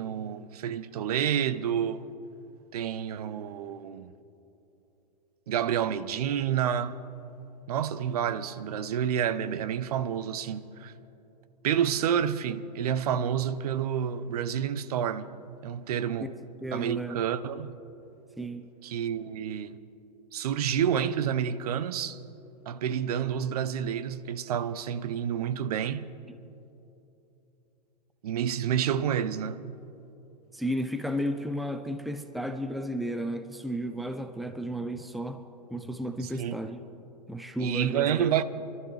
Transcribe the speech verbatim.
o Felipe Toledo, tem o Gabriel Medina. Nossa, tem vários. No Brasil ele é, é bem famoso, assim. Pelo surf, ele é famoso pelo Brazilian Storm. É um termo termo, americano, né? Sim. Que surgiu entre os americanos, apelidando os brasileiros, porque eles estavam sempre indo muito bem. E mexeu com eles, né? Significa meio que uma tempestade brasileira, né? Que surgiu vários atletas de uma vez só, como se fosse uma tempestade. Sim. Uma chuva. E ganhando,